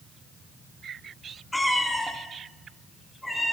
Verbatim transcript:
(no speech)